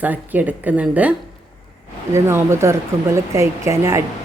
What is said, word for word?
ആക്കി എടുക്കുന്നുണ്ട്. ഇത് നോമ്പ് തുറക്കുമ്പോൾ കഴിക്കാൻ